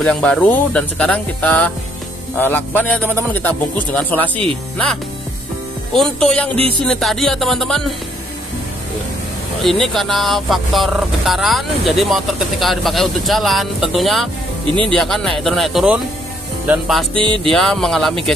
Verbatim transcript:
yang baru, dan sekarang kita uh, lakban ya teman-teman, kita bungkus dengan solasi. Nah, untuk yang di sini tadi ya teman-teman, ini karena faktor getaran, jadi motor ketika dipakai untuk jalan tentunya ini dia kan naik turun naik turun dan pasti dia mengalami gesekan.